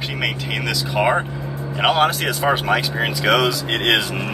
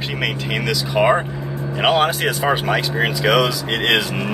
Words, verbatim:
maintain this car. In all honesty, as far as my experience goes, it is